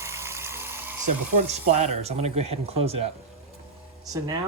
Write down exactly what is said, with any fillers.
So before it splatters, I'm gonna go ahead and close it up. So now